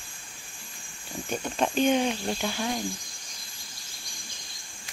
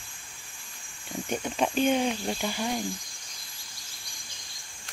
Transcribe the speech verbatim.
Cantik tempat dia, boleh tahan.